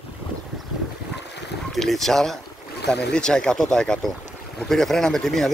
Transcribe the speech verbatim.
τη λιτσάρα, ήταν λίτσα εκατό τοις εκατό. Μου πήρε φρένα με τη μία.